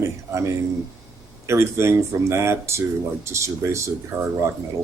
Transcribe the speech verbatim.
I mean, everything from that to like just your basic hard rock metal